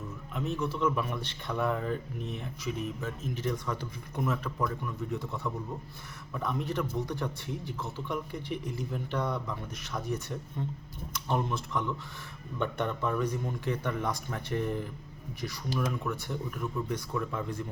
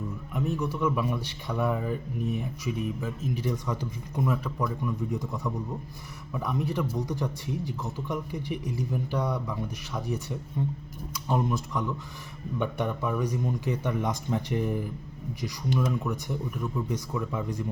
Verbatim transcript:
আমি গতকাল বাংলাদেশ খেলার নিয়ে অ্যাকচুয়ালি বাট ইন ডিটেলস হয়তো কোনো একটা পরে কোনো ভিডিওতে কথা বলবো। বাট আমি যেটা বলতে চাচ্ছি যে গতকালকে যে ইলেভেনটা বাংলাদেশ সাজিয়েছে অলমোস্ট ভালো, বাট তারা পারভেজ ইমনকে তার লাস্ট ম্যাচে যে শূন্য রান করেছে ওইটার উপর বেস করে পারভেজ ইমন